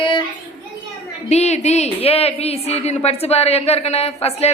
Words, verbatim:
D D ஏ B C டின்னு படிச்சு பாரு. எங்க இருக்குன்னு ஃபர்ஸ்ட்ல